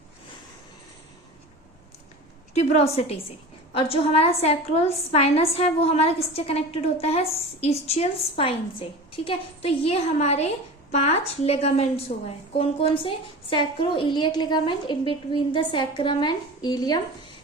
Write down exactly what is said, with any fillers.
Tuberosity से। और जो हमारा सैक्रल स्पाइनस है वो हमारा किससे कनेक्टेड होता है, इस्चियल स्पाइन से। ठीक है, तो ये हमारे पांच लिगामेंट्स हो गए। कौन कौन से, sacro iliac ligament in between the sacrum and ileum,